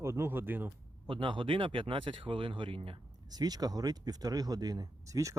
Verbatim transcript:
одну годину. одна година п'ятнадцять хвилин горіння. Свічка горить півтори години. Свічка